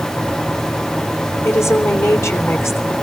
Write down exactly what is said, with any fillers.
It is only nature makes them.